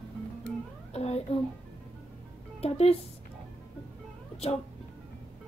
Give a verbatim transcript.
Alright, um, got this. Jump.